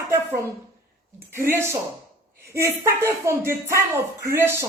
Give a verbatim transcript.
started from creation. It started from the time of creation.